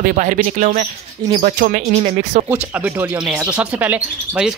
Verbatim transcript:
अभी बाहर भी निकले हूँ मैं, इन्हीं बच्चों में, इन्हीं में मिक्स हो, कुछ अभी डोलियों में है। तो सबसे पहले भाई